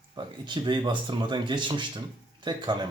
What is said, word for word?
Bak iki B'yi bastırmadan geçmiştim. Tek kalem.